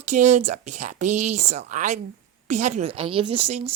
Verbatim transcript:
kids, I'd be happy. So I'd be happy with any of these things.